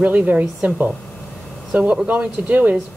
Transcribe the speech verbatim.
really very simple. So what we're going to do is